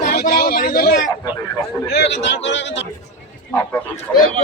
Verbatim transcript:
আপনাদের